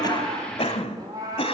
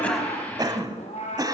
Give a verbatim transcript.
(no speech)